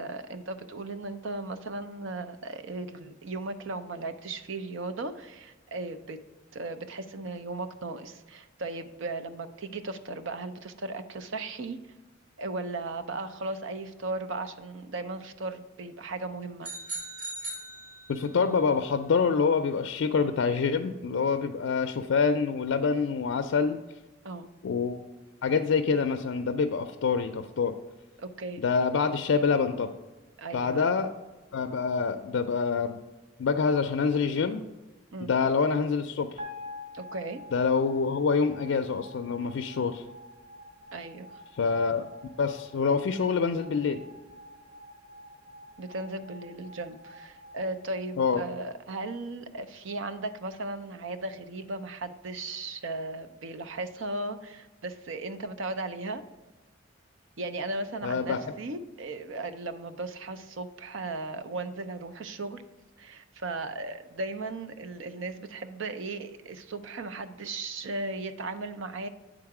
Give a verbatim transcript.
انت بتقول ان انت مثلا آه، يومك لو ما لعبتش فيه رياضة آه، بت بتحس ان يومك ناقص. طيب آه، لما بتيجي تفطر بقى، هل بتفطر اكل صحي آه، ولا بقى خلاص اي فطار بقى، عشان دايما الفطار بيبقى حاجة مهمة؟ في الفطار ببقى بحضره اللي هو بيبقى الشيكر بتاع الجيم، اللي هو بيبقى شوفان ولبن وعسل اه. وحاجات زي كده مثلا. ده بيبقى فطاري كفطار. اوكي. ده بعد الشاي بلبن طبعا. ايوه. بعدها ببقى ببقى بجهز عشان انزل الجيم. امم. ده لو انا هنزل الصبح. اوكي. ده لو هو يوم اجازة اصلا لو مفيش شغل. ايوه. فبس ولو في شغل بنزل بالليل. بتنزل بالليل الجيم. آه، طيب اه. آه، هل في عندك مثلا عادة غريبة محدش آه، بيلاحظها بس انت متعود عليها؟ يعني انا مثلا أه عن بحب. نفسي آه، لما بصحى الصبح آه، وانزل اروح الشغل، فدايما ال- الناس بتحب ايه الصبح محدش آه، يتعامل معاك